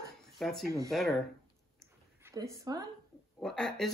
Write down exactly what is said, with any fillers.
That's even better. This one? Well, is